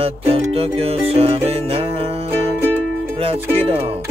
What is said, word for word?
Let's get on.